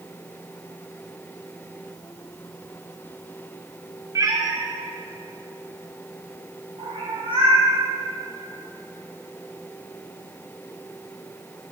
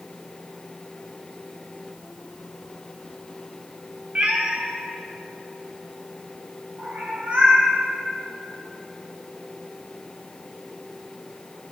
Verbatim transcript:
(no speech)